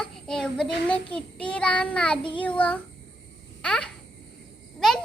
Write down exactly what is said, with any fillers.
എവിടുന്ന് കിട്ടിയതാന്ന് അറിയുവോ?